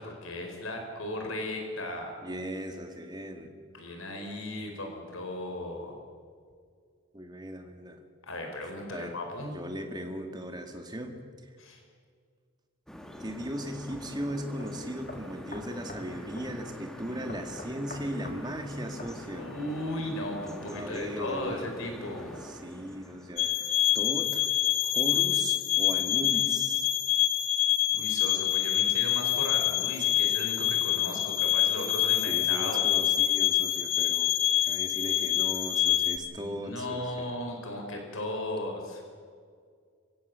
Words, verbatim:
que es la correcta. Yes, así bien. Bien ahí, Papu Pro. Muy buena, ¿verdad? A ver, A pregúntame, ver, Papu. yo le pregunto ahora, socio, ¿qué dios egipcio es conocido como el dios de la sabiduría, la escritura, la ciencia y la magia, socio? Uy, no, un A poquito de todo ese ver, tipo. sí, socio, a ver, ¿Tot, Horus o Anubis? Uy, socio, pues yo me inclino más por Anubis y que es el único que conozco. Capaz los otros son Sí, es el más inventados. conocido, socio, pero déjame decirle que no, socio, es Tot, socio. No, como que todos.